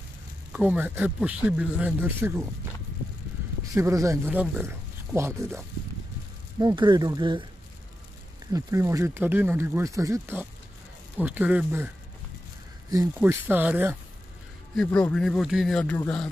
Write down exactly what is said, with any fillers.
come è possibile rendersi conto, si presenta davvero squallida. Non credo che il primo cittadino di questa città porterebbe in quest'area i propri nipotini a giocare.